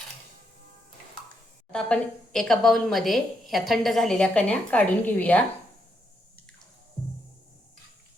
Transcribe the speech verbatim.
आता आपण एका बाउलमध्ये ह्या थंड झालेल्या कण्या काढून घेऊया.